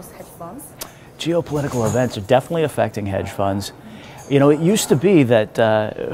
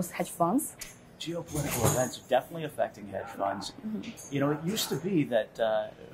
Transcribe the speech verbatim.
hedge funds? Geopolitical events are definitely affecting hedge funds. You know, it used to be that uh,